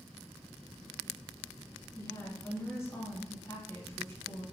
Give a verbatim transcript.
We had under his arm the package which bore